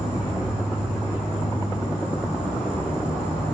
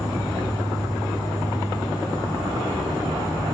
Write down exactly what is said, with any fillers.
(no speech)